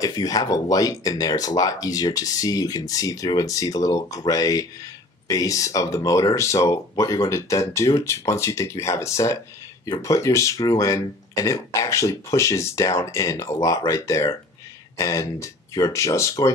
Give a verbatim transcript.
if you have a light in there, it's a lot easier to see. You can see through and see the little gray base of the motor. So what you're going to then do, to, once you think you have it set, you put your screw in, and it actually pushes down in a lot right there. And you're just going